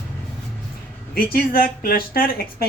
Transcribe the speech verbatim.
Which is the cluster expansion?